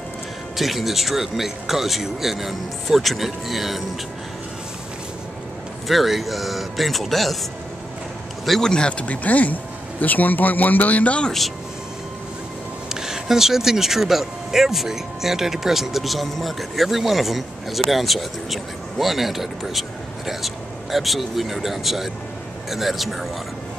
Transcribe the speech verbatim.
taking this drug may cause you an unfortunate and very uh, painful death, they wouldn't have to be paying this one point one billion dollars. And the same thing is true about every antidepressant that is on the market. Every one of them has a downside. There is only one antidepressant that has absolutely no downside, and that is marijuana.